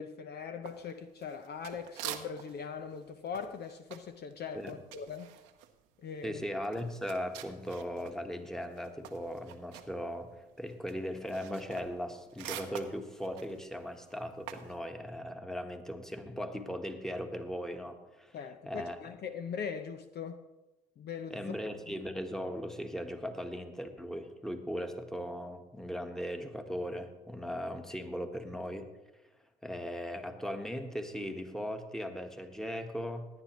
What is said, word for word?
il Fenerbahce, che c'era Alex, il brasiliano molto forte, adesso forse c'è Gelman. Sì. E... sì, sì, Alex è appunto la leggenda, tipo il nostro, per quelli del Fenerbahce è la, il giocatore più forte che ci sia mai stato per noi, è veramente un, un po' tipo Del Piero per voi, no? Certo. Poi c'è anche Emre, giusto? Emre, sì, Belesoglu, sì, che ha giocato all'Inter, lui, lui pure è stato un grande giocatore, una, un simbolo per noi. Eh, attualmente sì, di forti, vabbè c'è Dzeko,